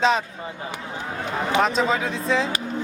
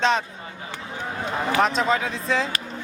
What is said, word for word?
দাঁত বাচ্চা কয়টা দিচ্ছে?